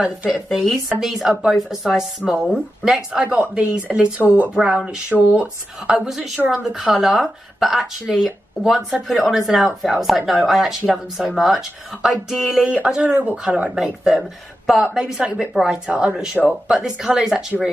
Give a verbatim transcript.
the fit of these, and these are both a size small. Next I got these little brown shorts. I wasn't sure on the colour, but actually once I put it on as an outfit I was like, no, I actually love them so much. Ideally, I don't know what colour I'd make them, but maybe something a bit brighter, I'm not sure, but this colour is actually really